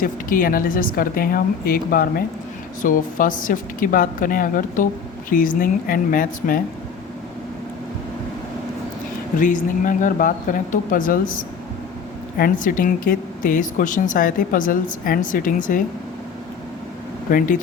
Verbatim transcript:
Shift की analysis करते हैं हम एक बार में। सो फर्स्ट शिफ्ट की बात करें अगर, तो रीजनिंग एंड मैथ्स में रीजनिंग में अगर बात करें तो पजल्स एंड सिटिंग के तेईस क्वेश्चंस आए थे, पजल्स एंड सिटिंग से तेईस